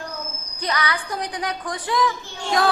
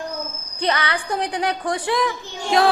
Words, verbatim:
कि आज तुम इतने खुश हो क्यों?